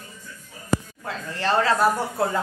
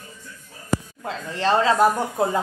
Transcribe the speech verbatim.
Bueno, y ahora vamos con la